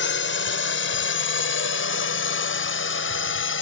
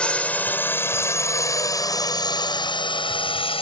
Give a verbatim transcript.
(no speech)